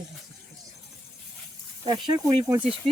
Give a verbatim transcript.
একশো কুড়ি পঁচিশ পিস